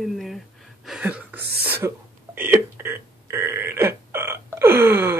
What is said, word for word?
in there. It looks so weird.